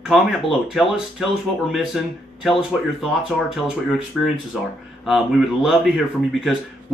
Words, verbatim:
Comment below. Tell us, tell us what we're missing. Tell us what your thoughts are. Tell us what your experiences are. Um, we would love to hear from you because